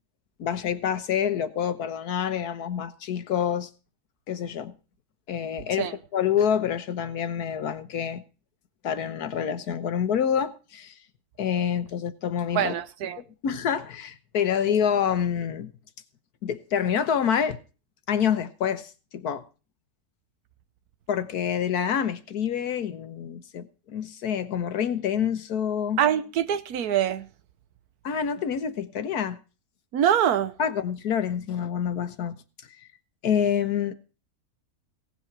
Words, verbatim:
vaya y pase, lo puedo perdonar, éramos más chicos, qué sé yo. Eh, él fue un boludo, pero yo también me banqué estar en una relación con un boludo. Eh, entonces tomo mi... Bueno, sí. Pero digo, de, terminó todo mal años después, tipo, porque de la nada me escribe y se, no sé, como re intenso. Ay, ¿qué te escribe? Ah, ¿no tenés esta historia? No. Ah, con Flor encima cuando pasó. Eh,